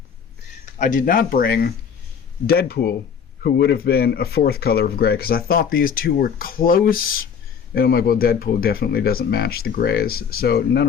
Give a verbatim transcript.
I did not bring Deadpool, who would have been a fourth color of gray, because I thought these two were close. And I'm like, well, Deadpool definitely doesn't match the grays, so none